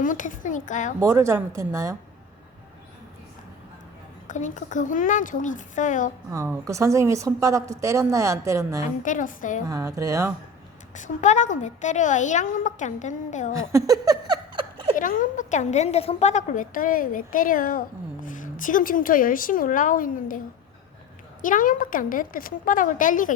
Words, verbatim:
잘못했으니까요. 뭐를 잘못했나요? 그러니까 그 혼난 적이 있어요. 어, 그 선생님이 손바닥도 때렸나요? 안 때렸나요? 안 때렸어요. 아, 그래요? 손바닥은 왜 때려요? 일 학년밖에 안 됐는데요. 일 학년밖에 안 되는데 손바닥을 왜 때려요? 왜 때려요? 음. 지금 지금 저 열심히 올라가고 있는데요. 일 학년밖에 안 되는데 손바닥을 뗄 리가